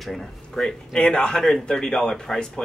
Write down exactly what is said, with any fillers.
trainer. Great. And a one hundred thirty dollar price point.